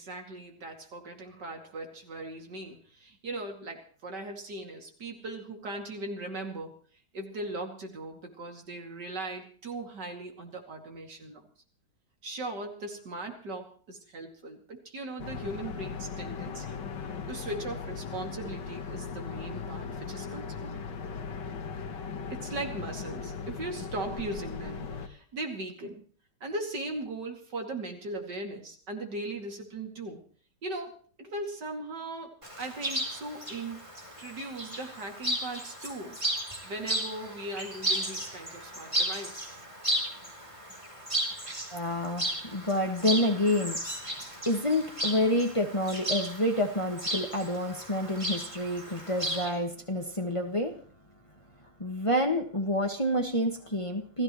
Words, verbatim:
Exactly, that's forgetting part which worries me. You know, like what I have seen is people who can't even remember if they locked the door because they relied too highly on the automation logs. Sure, the smart lock is helpful, but you know, the human brain's tendency to switch off responsibility is the main part which is concerning. It's like muscles. If you stop using them, they weaken. And the same goal for the mental awareness and the daily discipline too. You know, it will somehow, I think, so introduce the hacking parts too whenever we are using these kinds of smart devices. Uh, but then again, isn't very technology every technological advancement in history criticized in a similar way? When washing machines came,